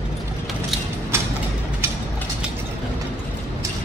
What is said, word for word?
(no speech)